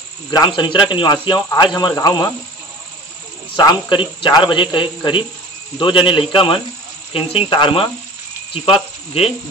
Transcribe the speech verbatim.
ग्राम सनिचरा के निवासी हूँ। आज हमारे गांव में शाम करीब चार बजे के करीब दो जने लड़का मन फेंसिंग तार में चिपक गे